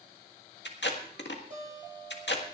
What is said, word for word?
(no speech)